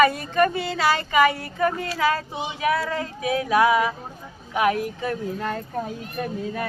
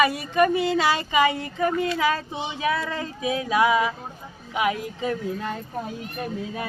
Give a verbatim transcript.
काही कमी नाही काही कमी नाही तुझ्या रयतेला काही कमी नाही काही कमी नाही